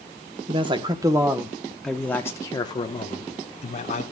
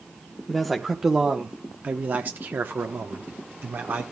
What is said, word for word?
But as I crept along, I relaxed care for a moment, and my eye